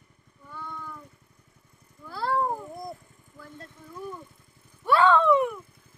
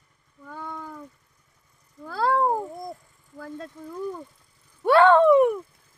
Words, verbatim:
Wow! Wow! Wanda ko! Wow!